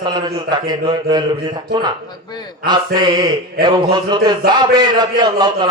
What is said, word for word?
সাল্লাল্লাহু আলাইহি ওয়াসাল্লাম তাকে দয়ালু থাকতো না আছে এবং হযরতে জাবের রাদিয়াল্লাহু তাআলা